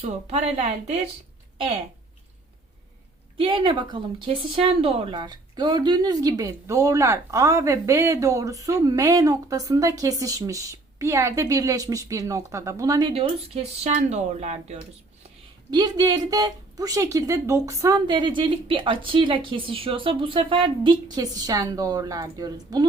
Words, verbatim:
doğrusu paraleldir E. Diğerine bakalım. Kesişen doğrular. Gördüğünüz gibi doğrular A ve B doğrusu M noktasında kesişmiş. Bir yerde birleşmiş bir noktada. Buna ne diyoruz? Kesişen doğrular diyoruz. Bir diğeri de bu şekilde doksan derecelik bir açıyla kesişiyorsa bu sefer dik kesişen doğrular diyoruz. Bunu